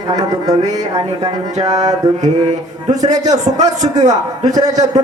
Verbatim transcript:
आणि दुःखवे अनेकांच्या दुःखे दुसऱ्याच्या सुखात सुखी व्हा, दुसऱ्याच्या